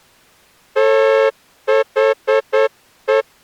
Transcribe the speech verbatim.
(no speech)